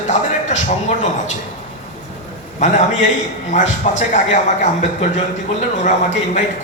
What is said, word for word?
তাদের একটা সংগঠন আছে, মানে আমি এই মাস পাঁচেক আগে আমাকে আম্বেদকর জয়ন্তী করলেন, ওরা আমাকে ইনভাইট